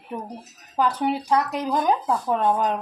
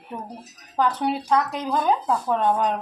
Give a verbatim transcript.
তো পাঁচ মিনিট থাক এইভাবে, তারপর আবার